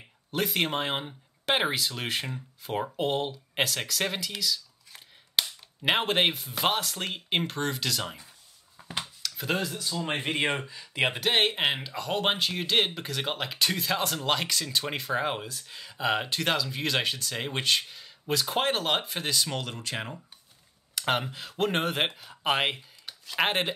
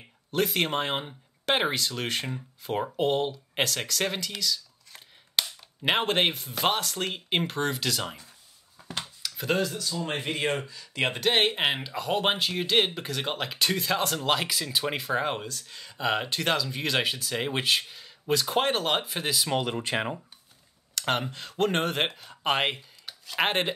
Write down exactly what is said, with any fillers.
lithium-ion battery solution for all S X seventies, now with a vastly improved design. For those that saw my video the other day, and a whole bunch of you did because it got like two thousand likes in twenty-four hours, uh, two thousand views I should say, which was quite a lot for this small little channel, um, will know that I added